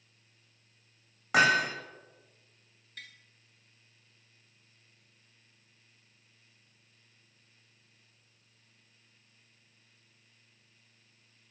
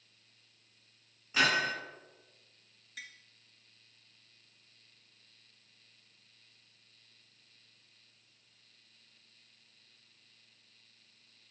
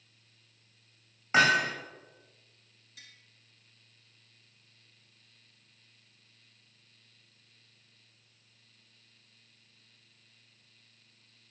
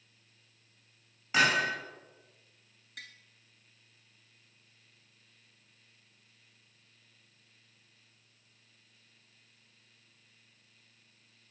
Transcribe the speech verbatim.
(no speech)